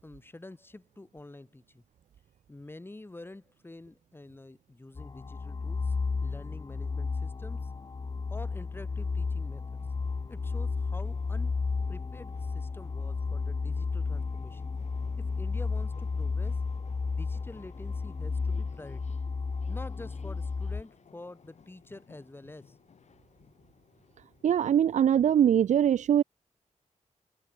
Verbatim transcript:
um, sudden shift to online teaching. Many weren't trained in uh, using digital tools, learning management systems, or interactive teaching methods. It shows how unprepared the system was for the digital transformation. If India wants to progress, digital literacy has to be priority, not just for the student, for the teacher as well as. Yeah, I mean, another major issue